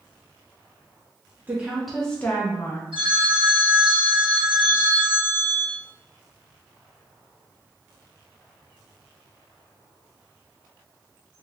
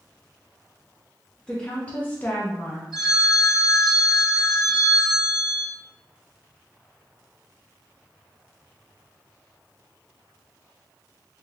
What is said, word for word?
The Countess Dagmar.